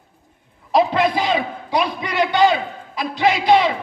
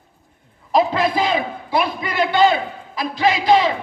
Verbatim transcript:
oppressor, conspirator, and traitor.